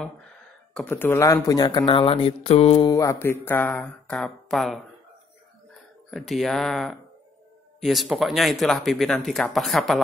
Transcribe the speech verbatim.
kebetulan punya kenalan itu A B K kapal. Dia, yes pokoknya itulah pimpinan di kapal-kapal